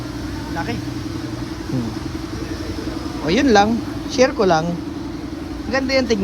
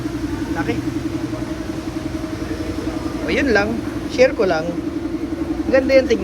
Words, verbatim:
Laki. O yun lang. Share ko lang. Ganda yung tignan.